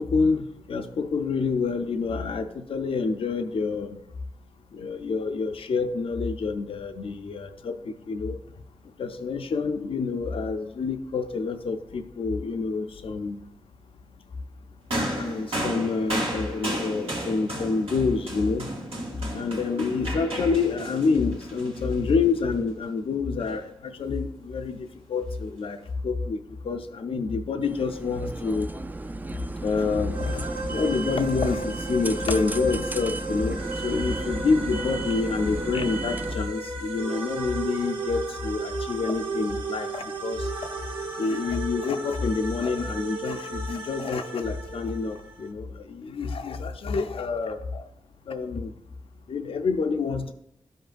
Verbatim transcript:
spoken, you have spoken really well. You know, I totally enjoyed your your your, your shared knowledge on the, the uh, topic. You know, procrastination. You know, has really caused a lot of people. You know, some uh, some uh, uh, some some goals. You know, and um, it's actually, I mean, some, some dreams and, and goals are actually very difficult to like cope with because I mean the body just wants to uh, what the body wants is, you know, to enjoy itself, you know. So if you give the body and the brain that chance, you may not really get to achieve anything in life because you, you, you wake up in the morning and you just you just don't feel like standing up, you know. Uh, It's, it's actually uh, um, everybody wants to